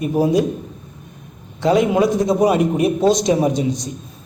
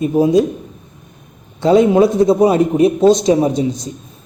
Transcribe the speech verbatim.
இப்போ வந்து களை முளைத்ததுக்கப்புறம் அடிக்கக்கூடிய போஸ்ட் எமர்ஜென்சி